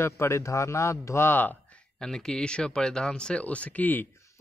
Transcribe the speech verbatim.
परिधानाध्वा यानी कि ईश्वर परिधान से उसकी